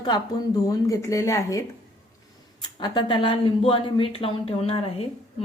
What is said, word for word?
कापून धुवून घेतलेले आहेत. आता त्याला लिंबू आणि मीठ लावून ठेवणार आहे.